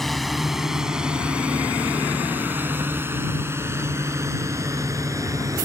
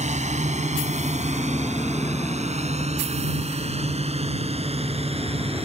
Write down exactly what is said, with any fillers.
(no speech)